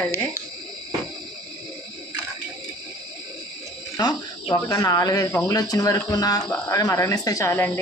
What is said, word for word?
ఒక నాలుగైదు పొంగులు వచ్చిన వరకు బాగా మరగనిస్తే చాలండి.